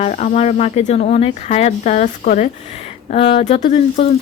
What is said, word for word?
আর আমার মাকে যেন অনেক হায়াত দারাজ করে, যতদিন পর্যন্ত